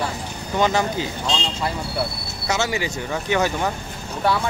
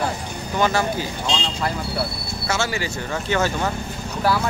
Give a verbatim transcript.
তোমার নাম কি? আমার নাম ফাহিম আক্তার। কারা মেরেছে? ওরা কে হয় তোমার? ওটা আমার